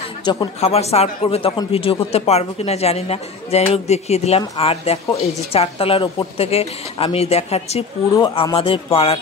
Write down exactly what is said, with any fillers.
যখন খাবার সার্ভ করবে তখন ভিডিও করতে পারবো কিনা জানি না, যাই হোক দেখিয়ে দিলাম। আর দেখো এই যে চারতলার ওপর থেকে আমি দেখাচ্ছি পুরো আমাদের পাড়া